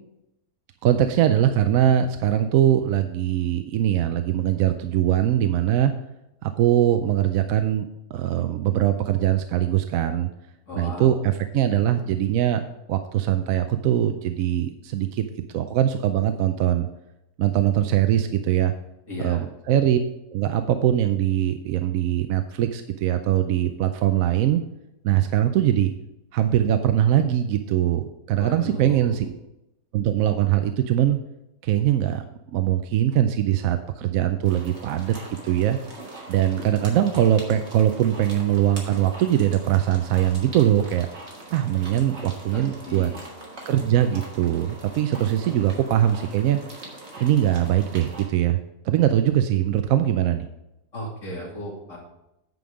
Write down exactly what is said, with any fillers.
Konteksnya adalah karena sekarang tuh lagi ini ya, lagi mengejar tujuan di mana aku mengerjakan, eee, beberapa pekerjaan sekaligus kan. Oh, Nah itu wow. efeknya adalah jadinya waktu santai aku tuh jadi sedikit gitu. Aku kan suka banget nonton nonton-nonton series gitu ya, mmm, Iya. series, nggak apapun yang di yang di Netflix gitu ya atau di platform lain. Nah sekarang tuh jadi hampir nggak pernah lagi gitu. Kadang-kadang sih pengen Waduh. sih untuk melakukan hal itu, cuman kayaknya nggak memungkinkan sih di saat pekerjaan tuh lagi padat gitu ya. Dan kadang-kadang kalau pe kalaupun pengen meluangkan waktu jadi ada perasaan sayang gitu loh kayak, ah mendingan waktunya Ngerti. buat kerja gitu. Tapi satu sisi juga aku paham sih kayaknya ini nggak baik deh gitu ya. Tapi nggak tahu juga sih menurut kamu gimana nih? Oke, aku paham.